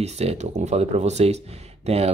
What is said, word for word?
certo? Como falei para vocês, tem